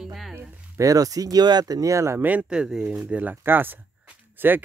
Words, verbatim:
Pero sí yo ya tenía la mente de, de la casa. O sea que